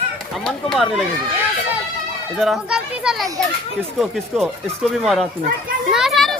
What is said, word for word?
अमन को मारने लगे थे। इधर आ। गलती से लग गई। किसको किसको? इसको भी मारा तूने? ना सर